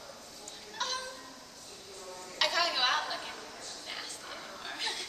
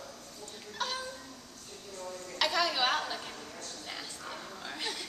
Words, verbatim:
Um, I can't go out looking nasty anymore.